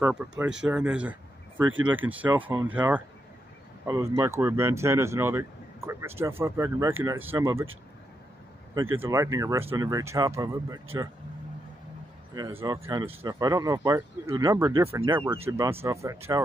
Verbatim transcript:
perfect place there, and there's a freaky looking cell phone tower. All those microwave antennas and all the equipment stuff up. I can recognize some of it. I think it's the lightning arrest on the very top of it, but uh, yeah, there's all kind of stuff. I don't know if my, there's a number of different networks that bounce off that tower.